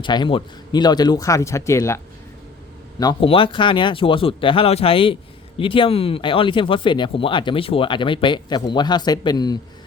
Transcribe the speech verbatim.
ใช้ให้หมดนี่เราจะรู้ค่าที่ชัดเจนละเนาะผมว่าค่านี้ชัวร์สุดแต่ถ้าเราใช้ลิเธียมไอออนลิเธียมฟอสเฟตเนี่ยผมว่าอาจจะไม่ชัวร์อาจจะไม่เป๊ะแต่ผมว่าถ้าเซตเป็น